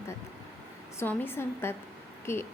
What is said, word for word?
स्वामी सांगतात की